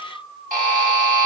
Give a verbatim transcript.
(no speech)